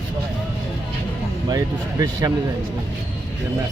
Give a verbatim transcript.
ভাই একটু বেশি সামনে যাই